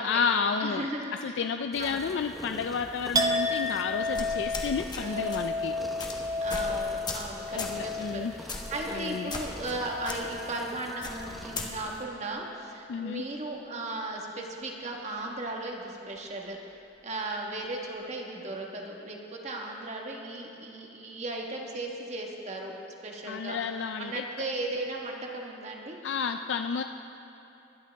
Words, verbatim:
ఆ! అవును. అసలు తినబుద్ధి గాదు. మనకి పండగ వాతావరణం అంటే ఇంకా ఆ రోజు అది చేస్తేనే పండగ మనకి. అవును. అవును. అట్లా. కరెక్టే. హ్మ్. అయితే అవునండి. ఇప్పుడు ఆహ్, ఆహ్, ఈ పరమాన్నం ఇవి కాకుండా హుహు. మీరు ఆహ్, స్పెసిఫిక్‌గా ఆంధ్రాలో ఇది స్పెషల్. ఆహ్, వేరే చోట ఇది దొరకదు. లేకపోతే ఆంధ్రాలో ఈ ఈ ఈ ఐటెమ్స్ ఏసి చేస్తారు స్పెషల్‌గా ఆంధ్రాలో అంటే క అన్నట్టుగా ఏదైనా వంటకం ఉందా అండి? ఆ! కనుమ